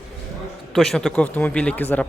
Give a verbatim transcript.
Точно такий автомобіль, який зараз